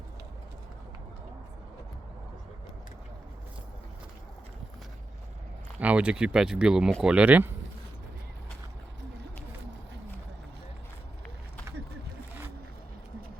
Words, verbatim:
Audi кью п'ять в білому кольорі.